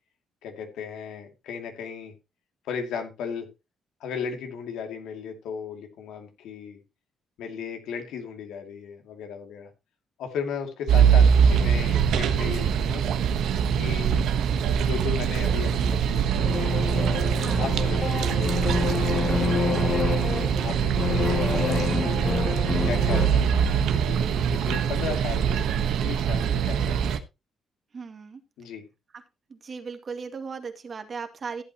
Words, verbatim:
क्या कहते हैं, कहीं न कहीं फॉर एग्ज़ाम्पल अगर लड़की ढूँढी जा रही है मेरे लिए तो लिखूँगा कि मेरे लिए एक लड़की ढूँढी जा रही है वग़ैरह-वग़ैरह। और फिर मैं उसके साथ-साथ उसी में एक लाइन ये यूज़ करूँगा कि जो, जो मैंने अभी अपनी लड़की को बोला है, आप मुझे बताइए कि आप मुझे बताइए कि क्या-क्या कि पंद्रह साल में, बीस साल में क्या-क्या हुआ? हुँ। जी। अ, जी, बिल्कुल, ये तो बहुत अच्छी बात है। आप सारी